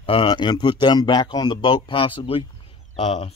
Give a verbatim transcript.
uh, and put them back on the boat possibly. Uh,